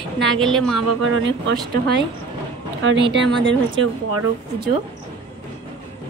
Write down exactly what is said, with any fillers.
না গেলে মা বাবার অনেক কষ্ট হয়, কারণ এটা আমাদের হচ্ছে বড় পুজো।